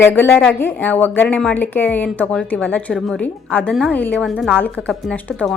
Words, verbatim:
ರೆಗ್ಯುಲರಾಗಿ ಒಗ್ಗರಣೆ ಮಾಡಲಿಕ್ಕೆ ಏನು ತೊಗೊಳ್ತೀವಲ್ಲ ಚುರುಮುರಿ, ಅದನ್ನು ಇಲ್ಲಿ ಒಂದು ನಾಲ್ಕು ಕಪ್ಪಿನಷ್ಟು ತೊಗೊಂಡು